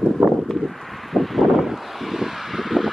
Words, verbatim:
(no speech)